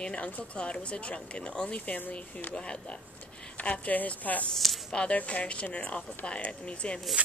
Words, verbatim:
And Uncle Claude was a drunk and the only family Hugo had left. After his pa- father perished in an awful fire at the museum he was